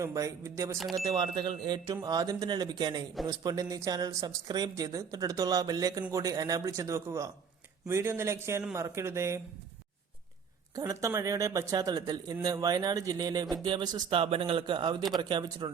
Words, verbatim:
മുമ്പായി വിദ്യാഭ്യാസ രംഗത്തെ വാർത്തകൾ ഏറ്റവും ആദ്യം തന്നെ ലഭിക്കാനായി ന്യൂസ് പോയിന്റ് എന്നീ ചാനൽ സബ്സ്ക്രൈബ് ചെയ്ത് തൊട്ടടുത്തുള്ള ബെല്ലൈക്കൺ കൂടി എനാബിൾ ചെയ്ത് വെക്കുക. വീഡിയോ ഒന്ന് ലൈക്ക് ചെയ്യാനും മറക്കരുതേ. കനത്ത മഴയുടെ പശ്ചാത്തലത്തിൽ ഇന്ന് വയനാട് ജില്ലയിലെ വിദ്യാഭ്യാസ സ്ഥാപനങ്ങൾക്ക് അവധി പ്രഖ്യാപിച്ചിട്ടുണ്ട്.